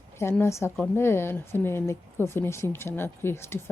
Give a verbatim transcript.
canvas ಹಾಕ್ಕೊಂಡು ಫಿನಿ neck finishing ಚೆನ್ನಾಗಿ stiff